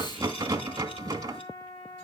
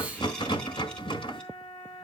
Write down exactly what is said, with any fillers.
(no speech)